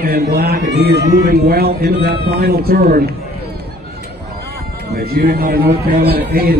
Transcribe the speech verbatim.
And black, and he is moving well into that final turn. By shooting out of North Carolina A and